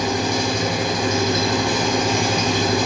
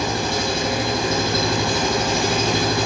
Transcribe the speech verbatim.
(no speech)